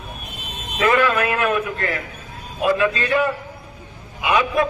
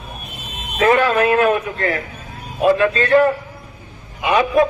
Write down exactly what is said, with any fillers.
तेरह महीने हो चुके हैं और नतीजा आपको